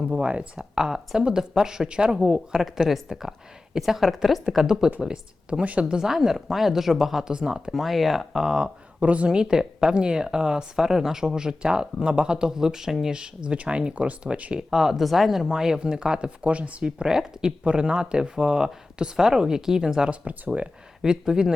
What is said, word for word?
відбуваються. А це буде в першу чергу характеристика. І ця характеристика – допитливість. Тому що дизайнер має дуже багато знати, має а, розуміти певні а, сфери нашого життя набагато глибше, ніж звичайні користувачі. А дизайнер має вникати в кожен свій проєкт і поринати в ту сферу, в якій він зараз працює. Відповідно,